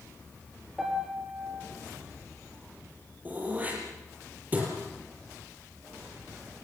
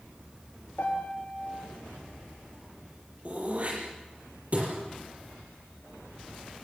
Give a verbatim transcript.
(no speech)